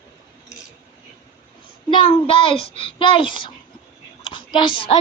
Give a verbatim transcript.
lang guys. Guys. Guys,